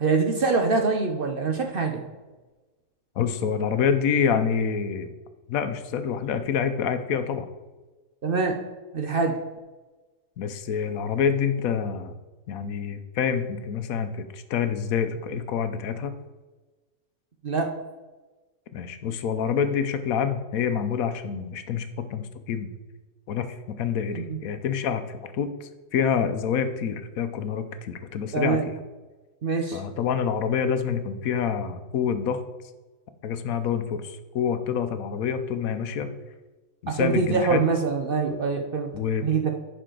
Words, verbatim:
هي دي بتسأل لوحدها طيب ولا انا مش فاهم حاجه؟ بص، هو العربيات دي يعني لا مش تسأل لوحدها، في لعيب قاعد فيها طبعا. تمام، دي حاجه. بس العربيات دي انت يعني فاهم في مثلا في بتشتغل ازاي، ايه القواعد بتاعتها؟ لا. ماشي، بص هو العربيات دي بشكل عام هي معمولة عشان مش تمشي في خط مستقيم ولا في مكان دائري، مم. يعني تمشي في خطوط فيها زوايا كتير، فيها كورنرات كتير وتبقى سريعة فيها. تمام. ماشي. فطبعا العربية لازم يكون فيها قوة ضغط، حاجة اسمها داون فورس، قوة تضغط العربية طول ما هي ماشية عشان بسبب تيجي تحود الجناحات مثلا، ايوه ايوه فهمت، و... تيجي تحود.